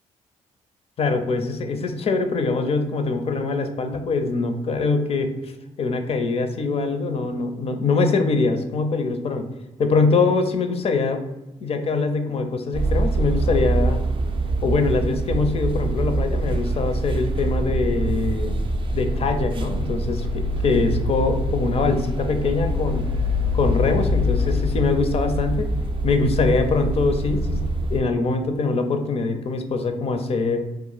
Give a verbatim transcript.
Claro, pues ese, ese es chévere, pero digamos, yo como tengo un problema de la espalda, pues no creo que en una caída así o algo, no, no, no, no me serviría, es como peligroso para mí. De pronto sí me gustaría, ya que hablas de como de costas extremas, sí me gustaría, o bueno, las veces que hemos ido, por ejemplo, a la playa, me ha gustado hacer el tema de, de kayak, ¿no? Entonces, que, que es co- como una balsita pequeña con, con remos, entonces ese sí me gusta bastante. Me gustaría de pronto, sí, sí, en algún momento tener la oportunidad de ir con mi esposa como a hacer